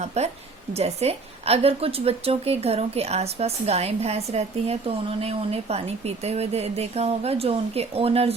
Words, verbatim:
यहाँ पर जैसे अगर कुछ बच्चों के घरों के आसपास गायें भैंस रहती है तो उन्होंने उन्हें पानी पीते हुए दे, देखा होगा, जो उनके ओनर